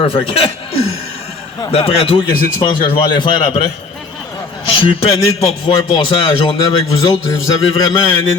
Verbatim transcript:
Fait que, d'après toi, qu'est-ce que tu penses que je vais aller faire après? Je suis peiné de ne pas pouvoir passer la journée avec vous autres. Vous avez vraiment un